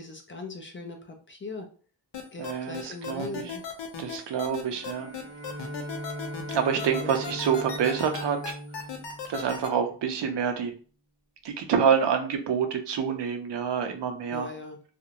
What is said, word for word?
dieses ganze schöne Papier. Ja, das glaube ich. Das glaube ich, ja. Aber ich denke, was sich so verbessert hat, dass einfach auch ein bisschen mehr die digitalen Angebote zunehmen, ja, immer mehr. Ja, ja.